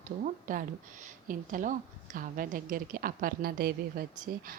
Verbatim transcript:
చెప్తూ ఉంటాడు. ఇంతలో కావ్య దగ్గరికి అపర్ణదేవి వచ్చి,